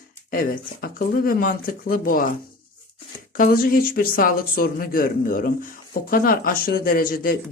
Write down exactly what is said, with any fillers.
Evet, akıllı ve mantıklı boğa. Kalıcı hiçbir sağlık sorunu görmüyorum. O kadar aşırı derecede